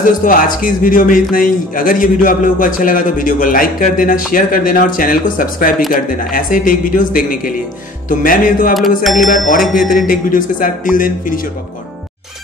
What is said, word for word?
दोस्तों आज की इस वीडियो में इतना ही। अगर ये वीडियो आप लोगों को अच्छा लगा तो वीडियो को लाइक कर देना, शेयर कर देना और चैनल को सब्सक्राइब भी कर देना ऐसे ही टेक वीडियोस देखने के लिए। तो मैं मिलता हूं आप लोगों से अगली बार और एक बेहतरीन टेक वीडियोस के साथ। Till then finish your popcorn.